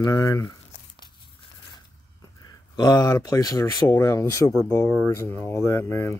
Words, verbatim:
Nine. A lot of places are sold out on silver bars and all that, man.